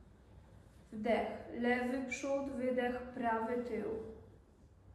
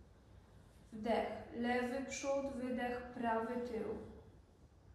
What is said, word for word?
Wdech, lewy przód, wydech, prawy tył.